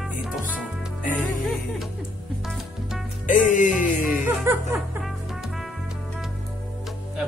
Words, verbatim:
Eh, torso. Eh. Eh.